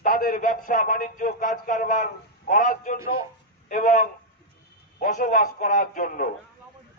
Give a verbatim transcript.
তাদের ব্যবসা বাণিজ্য কাজ কারবার করার জন্য এবং বসবাস করার জন্য।